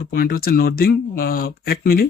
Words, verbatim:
point হচ্ছে নর্দিং এক মিলি